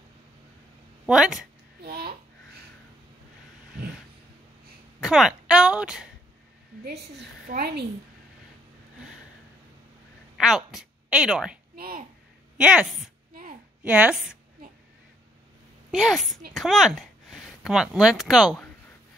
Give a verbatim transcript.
What? Yeah. Come on, out. This is funny. Out. Ador. Yeah. Yes. Yeah. Yes. Yeah. Yes. Yeah. Come on. Come on, let's go.